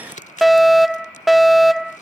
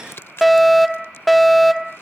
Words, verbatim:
(no speech)